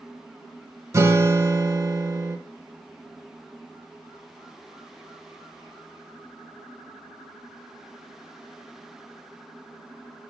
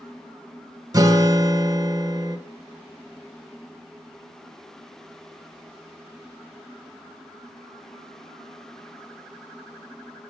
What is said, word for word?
(no speech)